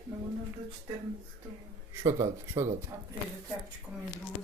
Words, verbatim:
Ну, воно до чотирнадцятого. Що дати? Що дати? Апреля, тряпочку мені другу.